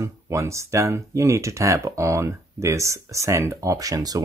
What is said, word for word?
Once done, you need to tap on this send option. So